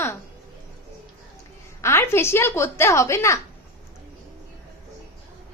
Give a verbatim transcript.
আর facial করতে হবে না।